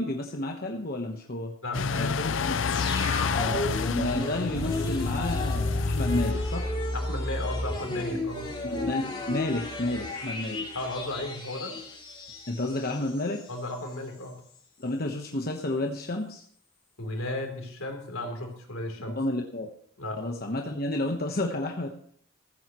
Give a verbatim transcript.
بيمثل معاه كلب والّا مش هو؟ لأ آه، ده ده اللي بيمثل معاه أحمد مالك صح؟ أحمد مالك آه، قصدي أحمد مالك آه. مال مالك، مالك، أحمد مالك. آه، قصدي أيوه هو ده. أنت قصدك على أحمد مالك؟ قصدي على أحمد مالك آه. طب أنت ما شُفتش مسلسل ولاد الشمس؟ ولاد الشمس لأ ما شُفتش ولاد رمضان الشمس. اللي فات. لأ. خلاص عامةً يعني لو أنت قصدك على أحمد